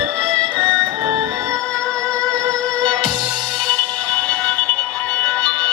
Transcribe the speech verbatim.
(no speech)